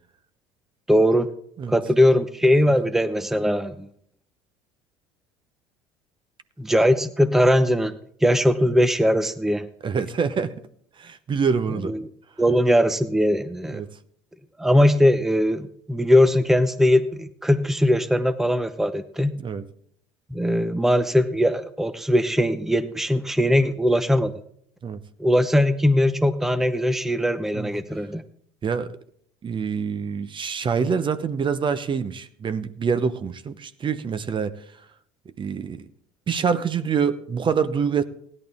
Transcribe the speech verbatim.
Doğru. Evet. Katılıyorum. Şey var bir de mesela Cahit Sıtkı Tarancı'nın Yaş otuz beş yarısı diye. Evet. Biliyorum onu da. Yolun yarısı diye. Evet. Ama işte e, biliyorsun kendisi de yet- kırk küsur yaşlarında falan vefat etti. Evet. E, maalesef ya, otuz beş şey, yetmişin şeyine ulaşamadı. Evet. Ulaşsaydı kim bilir çok daha ne güzel şiirler meydana Evet. getirirdi. Ya e, şairler zaten biraz daha şeymiş. Ben bir bir yerde okumuştum. İşte diyor ki mesela e, bir şarkıcı diyor bu kadar duyguya